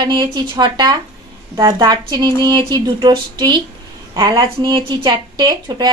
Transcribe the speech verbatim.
নিয়েছি ছটা, দারচিনি নিয়েছি দুটো স্টিক, এলাচ নিয়েছি চারটে ছোট